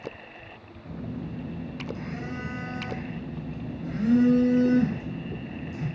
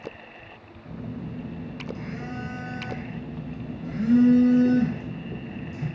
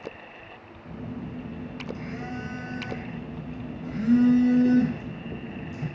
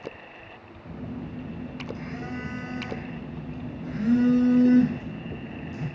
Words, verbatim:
(no speech)